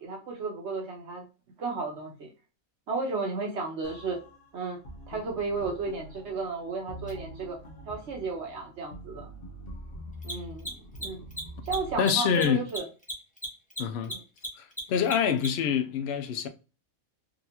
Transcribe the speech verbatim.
给他付出的不够多，想给他更好的东西。那为什么你会想着是，嗯，他可不可以为我做一点这个呢？我为他做一点这个，他要谢谢我呀，这样子的。嗯嗯，这样想的话，就是，嗯哼，但是爱不是应该是相